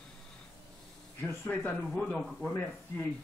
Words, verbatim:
Je souhaite à nouveau donc remercier